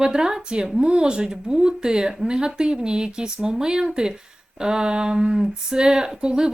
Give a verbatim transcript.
квадраті можуть бути негативні якісь моменти. Це коли